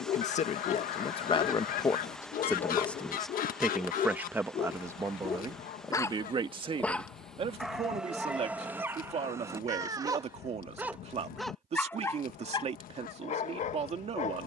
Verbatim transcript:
considered yet, and that's rather important, said Demosthenes, taking a fresh pebble out of his bombardier. That will be a great saving. And if the corner we select is far enough away from the other corners of the club, the squeaking of the slate pencils need bother no one.